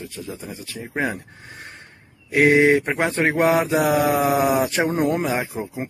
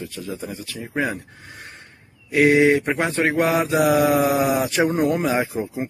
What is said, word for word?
c'ha già trentacinque anni. E per quanto riguarda, c'è un nome, ecco, con